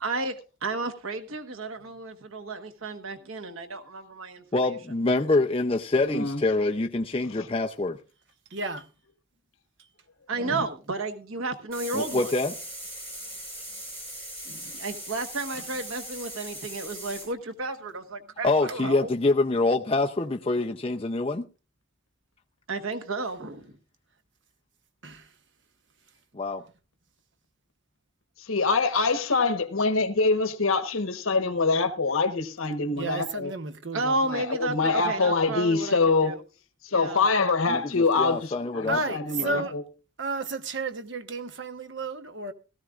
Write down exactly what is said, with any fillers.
I I'm afraid to because I don't know if it'll let me sign back in, and I don't remember my information. Well, remember in the settings, mm-hmm. Tara, you can change your password. Yeah. I know, but I you have to know your old What's one. that? I, last time I tried messing with anything, it was like, "What's your password?" I was like, "Crap." Oh, so you have to give them your old password before you can change the new one? I think so. Wow. See, I, I signed when it gave us the option to sign in with Apple. I just signed in with yeah, Apple. Yeah, I signed in with Google. Oh, maybe that's my okay, Apple that's I D. So, so yeah. if I ever have to, just, I'll yeah, just sign in with Apple. All right, so, uh, so Tara, did your game finally load, or?